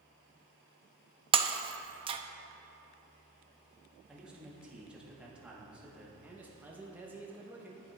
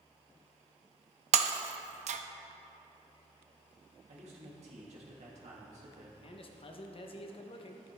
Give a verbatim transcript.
I used to make tea just at that time and sit there. And as pleasant as he is good looking.